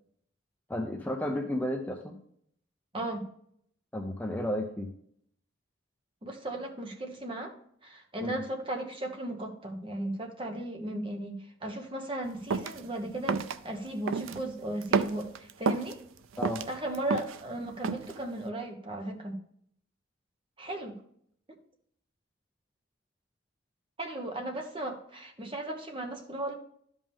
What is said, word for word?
انت اتفرجت على بريكنج باد انت اصلا؟ اه. طب وكان ايه رايك فيه؟ بص اقول لك مشكلتي معاه، ان انا مم. اتفرجت عليه بشكل مقطع، يعني اتفرجت عليه من يعني اشوف مثلا سيزون وبعد كده اسيبه واشوف جزء واسيبه، فاهمني؟ اه. اخر مره انا ما كملته كان من قريب على فكره. حلو. حلو، انا بس مش عايزه امشي مع الناس كلها،